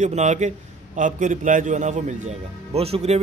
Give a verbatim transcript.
बना के आपको रिप्लाई जो है ना वो मिल जाएगा। बहुत शुक्रिया।